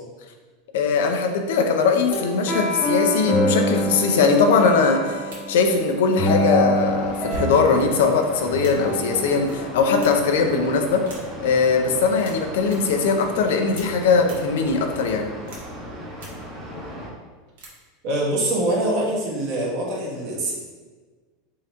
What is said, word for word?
آآ أنا حددت لك أنا رأيي في المشهد السياسي بشكل خصيص، يعني طبعًا أنا شايف إن كل حاجة في انحدار رهيب سواء بقى اقتصاديًا أو سياسيًا أو حتى عسكريًا بالمناسبة، آآ بس أنا يعني باتكلم سياسيًا أكتر لإن دي حاجة بتهمني أكتر يعني. آآ بُص، هو أنا رأيي في الوضع ال الس